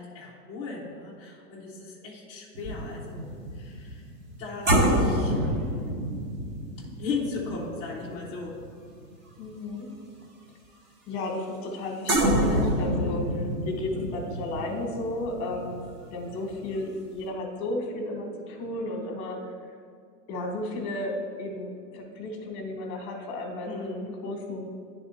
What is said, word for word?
erholen, ne? Und es ist echt schwer, also da hinzukommen, sage ich mal so. Ja, das ist total verständlich. Also hier geht es dann nicht alleine so. Ähm, wir haben so viel, jeder hat so viel immer zu tun und immer ja, so viele eben Verpflichtungen, die man da hat, vor allem bei so einem großen